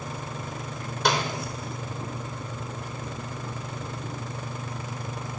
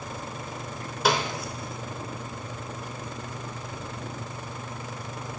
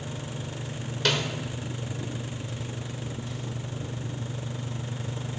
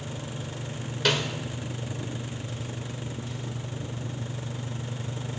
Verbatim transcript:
(no speech)